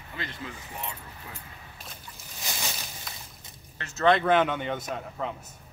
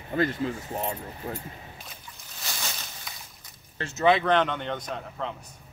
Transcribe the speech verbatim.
Let me just move this log real quick. There's dry ground on the other side, I promise.